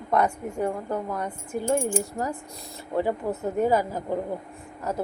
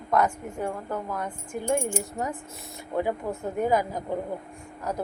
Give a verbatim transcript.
পাঁচ পিসের মতো মাছ ছিল, ইলিশ মাছ, ওটা পোস্ত দিয়ে রান্না করব। আর